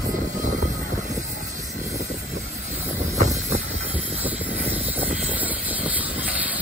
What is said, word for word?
(no speech)